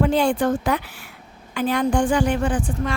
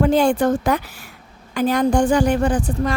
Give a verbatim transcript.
पण यायचा होता आणि अंधार झाला आहे बराच. मग